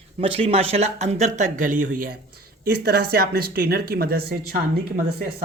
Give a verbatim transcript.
मछली माशाल्लाह अंदर तक गली हुई है। इस तरह से आपने स्ट्रेनर की मदद से, छाननी की मदद से